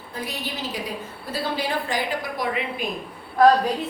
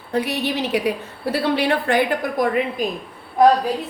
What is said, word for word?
बल्कि ये भी नहीं कहते, with the complain of right upper quadrant pen, very